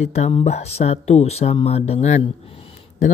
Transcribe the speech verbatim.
ditambah satu sama dengan